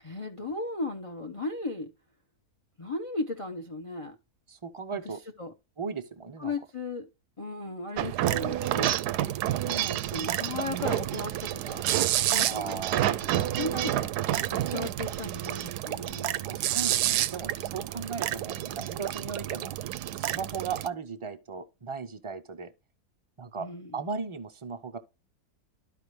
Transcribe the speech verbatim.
へえ、どうなんだろう。何何見てたんでしょうね。そう考えると、私ちょっと、多いですもんね、なんか。特別、うん、あれですよね。母親から教わってきたああ。教わってきたんですよね。でも、そう考えるとね、何事においても、スマホがある時代とない時代とで、なんか、あうん。まりにもスマホが